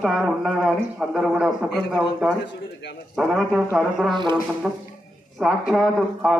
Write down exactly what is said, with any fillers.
ఉన్నా కానీ అందరూ కూడా సుఖంగా ఉంటారు. భగవంతుడి యొక్క అనుగ్రహం కలుగుతుంది. సాక్షాత్